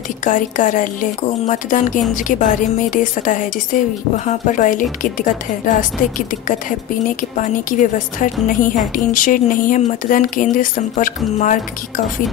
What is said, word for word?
अधिकारी कार्यालय को मतदान केंद्र के बारे में दे सकता है, जिससे वहां पर टॉयलेट की दिक्कत है, रास्ते की दिक्कत है, पीने के पानी की व्यवस्था नहीं है, टीन शेड नहीं है, मतदान केंद्र संपर्क मार्ग की काफी